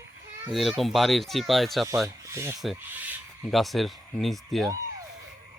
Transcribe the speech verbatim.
এরকম বাড়ির চিপায় চাপায়, ঠিক আছে, গাছের নিচ দিয়া